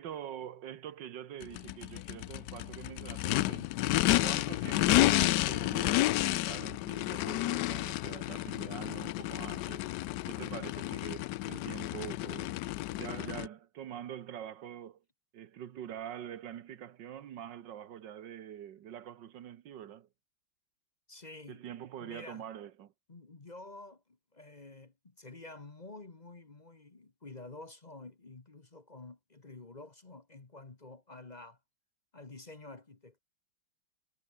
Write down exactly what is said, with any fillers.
Esto, esto que yo te dije, que yo quiero este espacio que mencionaste. ¿Qué te parece? Ya, ya tomando el trabajo estructural de planificación, más el trabajo ya de, de la construcción en sí, ¿verdad? Sí. ¿Qué tiempo podría Mira, tomar eso? Yo eh, sería muy, muy, muy cuidadoso, incluso con, riguroso en cuanto a la, al diseño arquitectónico.